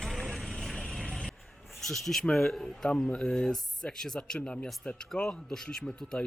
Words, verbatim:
Przyszliśmy tam, jak się zaczyna miasteczko, doszliśmy tutaj